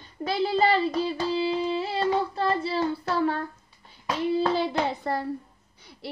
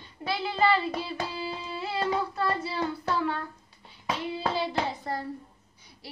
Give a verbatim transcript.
Deliler gibi muhtacım sana, ille de sen